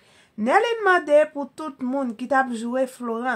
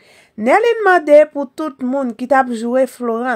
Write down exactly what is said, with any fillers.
Nelly demandé pour tout le monde qui t'a joué Florence.